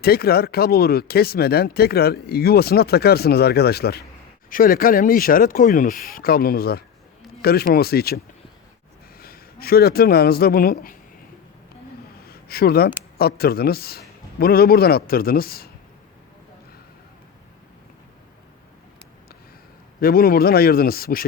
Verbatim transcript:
Tekrar kabloları kesmeden tekrar yuvasına takarsınız arkadaşlar. Şöyle kalemle işaret koydunuz kablonuza. Karışmaması için. Şöyle tırnağınızla bunu şuradan attırdınız. Bunu da buradan attırdınız. Ve bunu buradan ayırdınız bu şekilde.